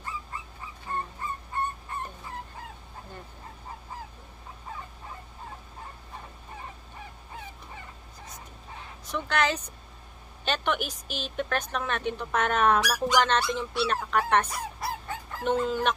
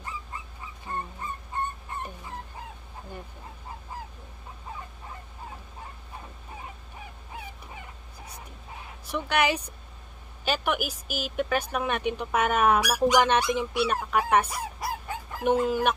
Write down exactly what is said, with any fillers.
So guys, ito is i-press lang natin to para makuha natin yung pinakakatas nung